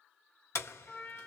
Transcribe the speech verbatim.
(no speech)